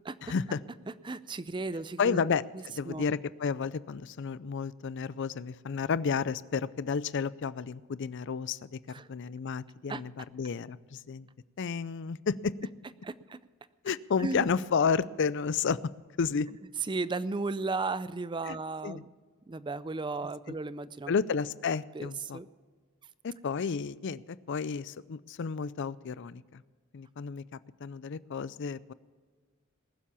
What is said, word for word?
Ci credo, ci Poi credo vabbè, devo tantissimo. dire che poi a volte quando sono molto nervosa e mi fanno arrabbiare spero che dal cielo piova l'incudine rossa dei cartoni animati di Hanna-Barbera, presente? Ten O un pianoforte, non so, così. Sì, dal nulla arriva Sì. vabbè Sì, quello sì. quello lo immagino Quello te anch'io l'aspetti un po'. spesso. E poi niente, e poi so mhmm, sono molto autoironica, quindi quando mi capitano delle cose poi